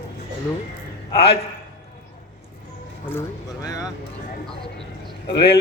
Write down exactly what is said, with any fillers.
आज रेल